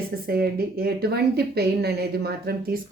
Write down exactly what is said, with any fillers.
చేసేసేయండి. ఎటువంటి పెయిన్ అనేది మాత్రం తీసుకో